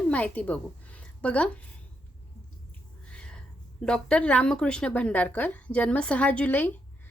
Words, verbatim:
माहिती बघू. बघा, डॉक्टर रामकृष्ण भंडारकर, जन्म सहा जुलै